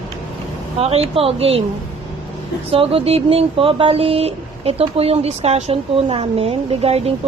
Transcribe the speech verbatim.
Okay po, game. So, good evening po. Bali, ito po yung discussion po namin regarding po